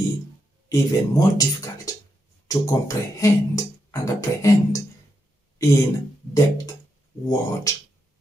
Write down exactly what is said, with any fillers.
be even more difficult to comprehend and apprehend in depth what